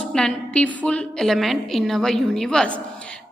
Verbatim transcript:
plentiful element in our universe.